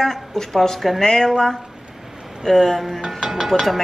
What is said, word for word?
Os paus de canela, um, vou pôr também